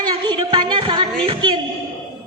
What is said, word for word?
yang kehidupannya sangat miskin.